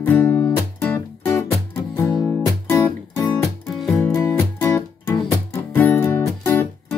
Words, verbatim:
(no speech)